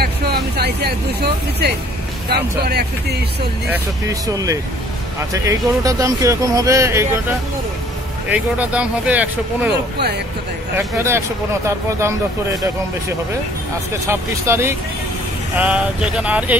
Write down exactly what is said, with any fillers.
একশো আমি চাইছি দুশো নিচে দাম করে একশো তিরিশ চল্লিশ একশো তিরিশ চল্লিশ আচ্ছা এই গরুটার দাম কিরকম হবে? এই গরুটা এই গরুটার দাম হবে একশো পনেরো একবারে একশো পনেরো তারপর দাম দর করে এটা কম বেশি হবে। আজকে ছাব্বিশ তারিখ যেখানে আর